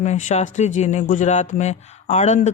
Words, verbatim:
में शास्त्री जी ने गुजरात में आणंद